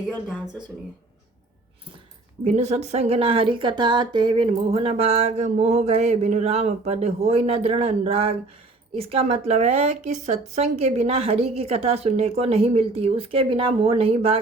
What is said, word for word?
ध्यान से सुनिए। बिनु सत्संग न हरि कथा ते बिन मोह न भाग, मोह गए बिनु राम पद होय न दृढ़ अनुराग। इसका मतलब है कि सत्संग के बिना हरि की कथा सुनने को नहीं मिलती, उसके बिना मोह नहीं भाग